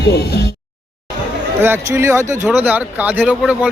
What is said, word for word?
actually হয়তো ঝোড়োদার কাঁধের ওপরে বল